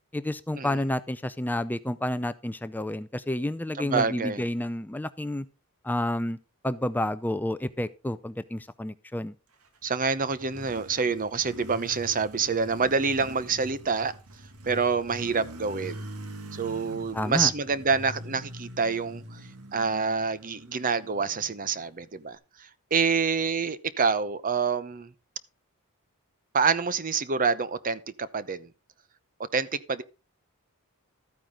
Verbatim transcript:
It is kung paano Mm. natin siya sinabi, kung paano natin siya gawin. Kasi yun talaga yung Sabagay. nagbibigay ng malaking, um, pagbabago o epekto pagdating sa koneksyon. Sang-ayon ako diyan nayo sa'yo 'no, kasi 'di ba may sinasabi sila na madali lang magsalita, pero mahirap gawin. So, mas Tama. maganda na nakikita yung, ah, gi ginagawa sa sinasabi, 'di ba? Eh, ikaw, um, paano mo sinisiguradong authentic ka pa din? Authentic pa di